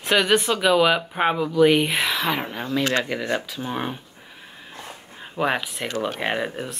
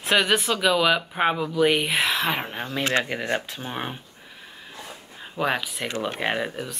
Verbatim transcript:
So this will go up probably, I don't know, maybe I'll get it up tomorrow. We'll have to take a look at it. It was